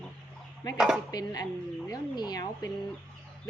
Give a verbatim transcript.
มันก็สิเป็นอันเหนียวเหนียวเป็น